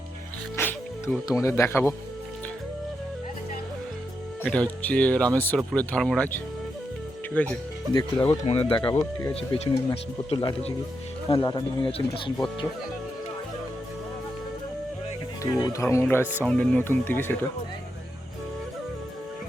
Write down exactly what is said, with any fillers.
তো তোমাদের দেখাবো। এটা হচ্ছে রামেশ্বরপুরের ধর্মরাজ, ঠিক আছে, দেখতে থাকো, তোমাদের দেখাবো, ঠিক আছে। পেছনে মেশিনপত্র লাটেছে কি, হ্যাঁ লাটানো হয়ে গেছে মেশিনপত্র। তো ধর্মরাজ সাউন্ডের নতুন তিরিশ এটা।